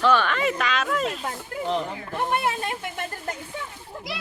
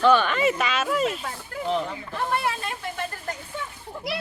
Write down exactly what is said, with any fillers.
Oh, ay, taray. Oh. Mamaya na yung five hundred na isa.